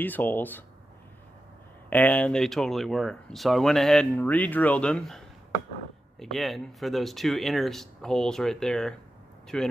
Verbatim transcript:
these holes, and they totally were. So I went ahead and re-drilled them again for those two inner holes right there.